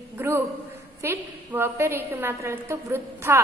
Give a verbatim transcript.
ग्रू, फिर व पे री की मात्रा लिखते वृद्धा।